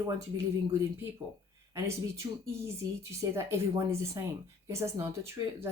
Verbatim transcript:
want to believe in good in people. And it's to be too easy to say that everyone is the same, because that's not the truth.